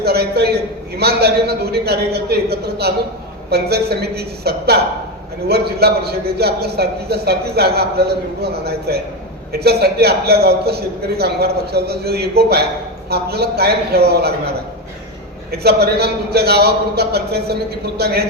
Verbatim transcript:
करायचं इमानदारीनं दोन्ही कार्यकर्ते एकत्र आणून पंचायत समितीची सत्ता आणि वर जिल्हा परिषदेच्या आपल्या साथीच्या साथी जागा आपल्याला निवडून आणायचं आहे। याच्यासाठी आपल्या गावचा शेतकरी कामगार पक्षाचा जो एकोप आहे हा आपल्याला कायम ठेवावा लागणार आहे। याचा परिणाम तुमच्या गावापुरता पंचायत समिती पुरता